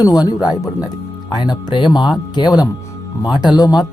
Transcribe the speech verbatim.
అని వ్రాయబడినది. ఆయన ప్రేమ కేవలం మాటల్లో మాత్రం